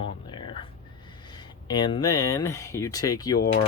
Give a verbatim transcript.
on there. And then you take your